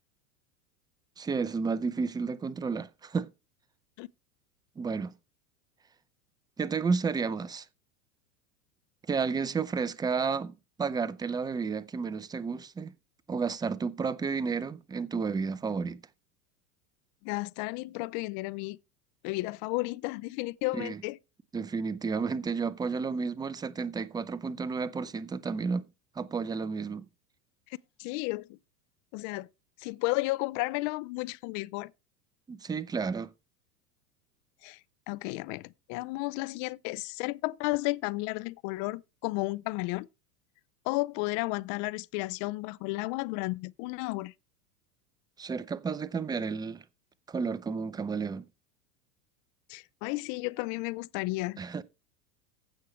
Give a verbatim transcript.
Sí, eso es más difícil de controlar. Bueno, ¿qué te gustaría más? ¿Que alguien se ofrezca a pagarte la bebida que menos te guste o gastar tu propio dinero en tu bebida favorita? Gastar mi propio dinero en mi bebida favorita, Sí, definitivamente. definitivamente yo apoyo lo mismo, el setenta y cuatro punto nueve por ciento también ap- apoya lo mismo. Sí, o o sea, si puedo yo comprármelo, mucho mejor. Sí, claro. Ok, a ver, veamos la siguiente. ¿Ser capaz de cambiar de color como un camaleón o poder aguantar la respiración bajo el agua durante una hora? Ser capaz de cambiar el color como un camaleón. Ay, sí, yo también me gustaría.